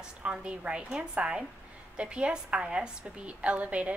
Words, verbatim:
on the right hand side. The P S I S would be elevated